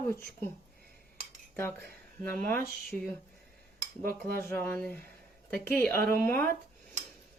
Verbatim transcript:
заправочку. Так, намащую баклажани. Такий аромат.